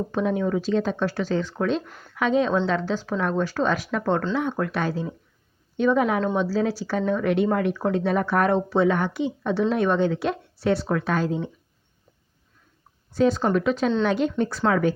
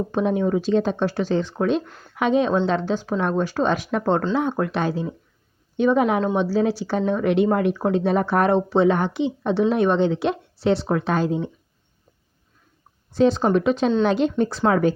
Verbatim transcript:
ಉಪ್ಪನ್ನ ನೀವು ರುಚಿಗೆ ತಕ್ಕಷ್ಟು ಸೇರಿಸ್ಕೊಳ್ಳಿ. ಹಾಗೆ ಒಂದು ಅರ್ಧ ಸ್ಪೂನ್ ಆಗುವಷ್ಟು ಅರಿಶಿನ ಪೌಡ್ರನ್ನ ಹಾಕ್ಕೊಳ್ತಾ ಇದ್ದೀನಿ. ಇವಾಗ ನಾನು ಮೊದಲೇ ಚಿಕನ್ನು ರೆಡಿ ಮಾಡಿ ಇಟ್ಕೊಂಡಿದ್ನಲ್ಲ, ಖಾರ ಉಪ್ಪು ಎಲ್ಲ ಹಾಕಿ ಅದನ್ನು ಇವಾಗ ಇದಕ್ಕೆ ಸೇರಿಸ್ಕೊಳ್ತಾ ಇದ್ದೀನಿ. ಸೇರಿಸ್ಕೊಂಡ್ಬಿಟ್ಟು ಚೆನ್ನಾಗಿ ಮಿಕ್ಸ್ ಮಾಡಬೇಕು.